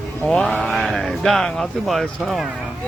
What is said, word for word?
โอ้ยด่างเอาที่บ่อยชอบ